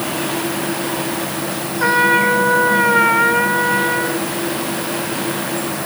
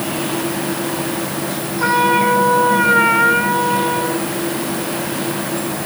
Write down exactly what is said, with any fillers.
(no speech)